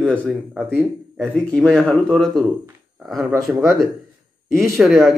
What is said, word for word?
වශයෙන් අතින් ඇති කීම යහළු තොරතුරු. අහන ප්‍රශ්නේ මොකද්ද? ඊශ්වරයාගේ